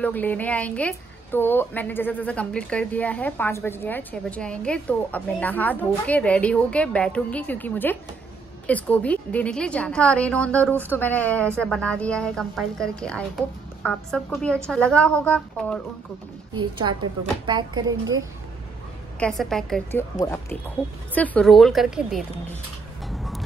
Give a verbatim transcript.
लोग लेने आएंगे। तो मैंने जैसे जैसे कंप्लीट कर दिया है, पाँच बज गया है, छह बजे आएंगे। तो अब मैं नहा धो के रेडी होके बैठूंगी क्योंकि मुझे इसको भी देने के लिए जाना था। रेन ऑन द रूफ तो मैंने ऐसे बना दिया है कंपाइल करके। आई होप आप सबको भी अच्छा लगा होगा और उनको भी। ये चार्ट पेपर को पैक करेंगे, कैसे पैक करती हूँ वो आप देखो, सिर्फ रोल करके दे दूंगी।